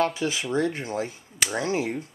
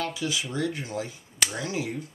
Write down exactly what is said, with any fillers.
bought this originally, brand new.